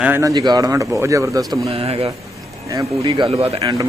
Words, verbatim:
इन्हां जगाड़मेंट बहुत जबरदस्त बनाया है। पूरी गलबात एंड